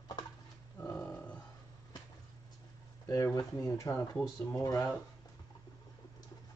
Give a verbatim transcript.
Uh, bear with me, I'm trying to pull some more out.